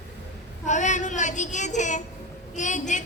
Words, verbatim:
હવે આનું લોજિક એ છે કે જે